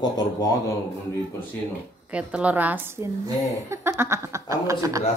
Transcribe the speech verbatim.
Kotor banget kalau belum dibersihin. Kayak telur asin. Nih, kamu masih beras.